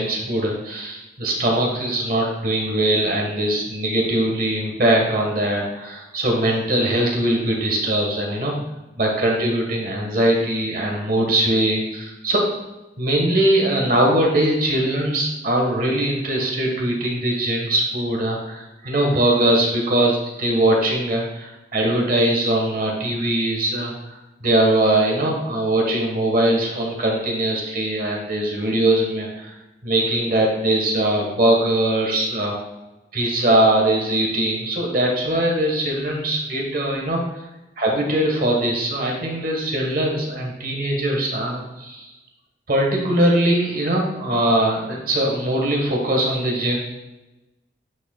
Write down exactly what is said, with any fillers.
it's food, the stomach is not doing well and this negatively impact on that, so mental health will be disturbed, and you know by contributing anxiety and mood swing. So mainly uh, nowadays childrens are really interested to eating the junk food, uh, you know burgers, because they watching uh, advertise on uh, tvs, uh, they are uh, you know uh, watching mobiles phone continuously, and there's videos ma- making that there's uh, burgers, uh, pizza there's eating, so that's why the childrens get uh, you know habited for this. So I think these childrens and teenagers are particularly, you know uh, that's uh, morely focus on the gym.